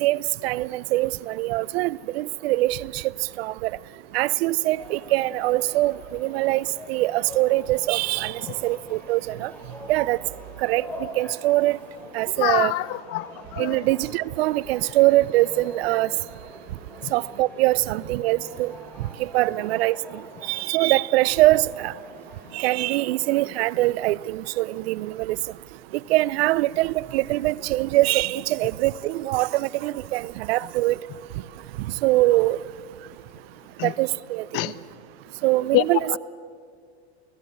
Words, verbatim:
saves time and saves money also, and builds the relationship stronger. As you said, we can also minimize the uh, storages of unnecessary photos and all. Yeah, that's correct. We can store it as a in a digital form. We can store it as in a s- soft copy or something else to keep our memorized thing. So that pressures uh, can be easily handled, I think so. In the minimalism, we can have little bit little bit changes in each and everything. Automatically we can adapt to it. So that is the thing. So Yeah. minimalism.